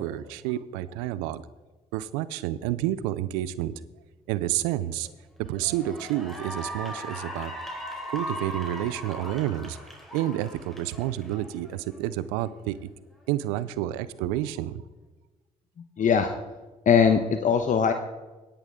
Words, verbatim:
were shaped by dialogue, reflection, and mutual engagement. In this sense, the pursuit of truth is as much as about cultivating relational awareness and ethical responsibility as it is about the intellectual exploration. Yeah, and it also hi-